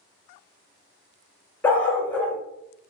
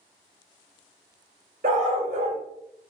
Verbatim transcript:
(no speech)